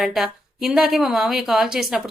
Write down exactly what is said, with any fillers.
అంట. ఇందాకే మా మామయ్య కాల్ చేసినప్పుడు